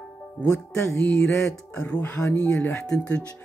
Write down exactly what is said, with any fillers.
والتغييرات الروحانية اللي راح تنتج